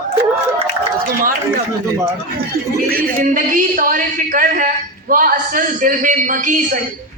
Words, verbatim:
मेरी जिंदगी तौर फिक्र है वह असल दिल में मकी सही।